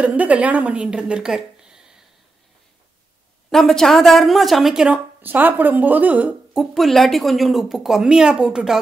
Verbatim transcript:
இருந்து கல்யாணம் பண்ணிட்டு இருந்திருக்கார். நம்ம சாதாரணமாக சமைக்கிறோம், சாப்பிடும்போது உப்பு இல்லாட்டி கொஞ்சோண்டு உப்பு கம்மியாக போட்டுட்டா